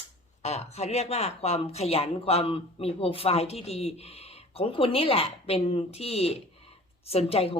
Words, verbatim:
อ่าเขาเรียกว่าความขยันความมีโปรไฟล์ที่ดีของคุณนี่แหละเป็นที่สนใจของ